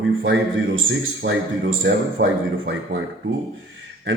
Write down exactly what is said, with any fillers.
five zero six, five zero seven, five zero five point two, and